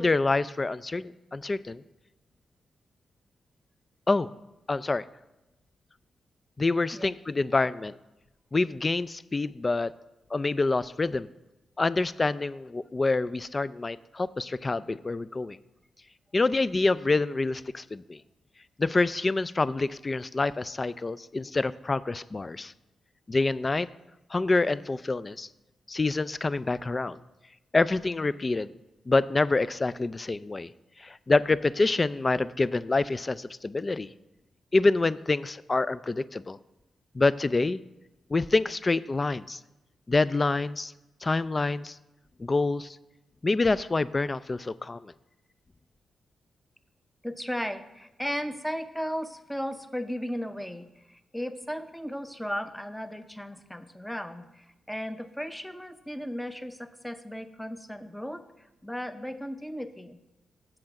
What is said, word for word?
their lives were uncertain, uncertain, oh, I'm sorry, they were synced with the environment. We've gained speed, but or maybe lost rhythm. Understanding wh- where we start might help us recalibrate where we're going. You know, the idea of rhythm really sticks with me. The first humans probably experienced life as cycles instead of progress bars. Day and night, hunger and fulfillment, seasons coming back around. Everything repeated, but never exactly the same way. That repetition might have given life a sense of stability, even when things are unpredictable. But today, we think straight lines, deadlines, timelines, goals. Maybe that's why burnout feels so common. That's right. And cycles feels forgiving in a way. If something goes wrong, another chance comes around. And the first humans didn't measure success by constant growth, but by continuity.